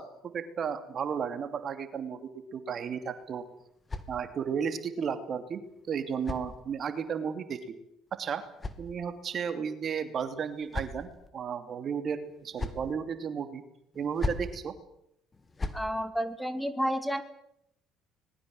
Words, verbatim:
খুব একটা ভালো লাগে না, বাট আগেকার মুভি একটু কাহিনী থাকতো, একটু রিয়েলিস্টিক লাগতো আর কি, তো এই জন্য আমি আগেকার মুভি দেখি। আচ্ছা, তুমি হচ্ছে ওই যে বাজরাঙ্গি ভাইজান বলিউডের সরি বলিউডের যে মুভি, এই মুভিটা দেখছো? বাজরাঙ্গি ভাইজান